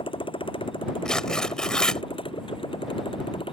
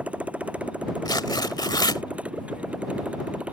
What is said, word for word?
(no speech)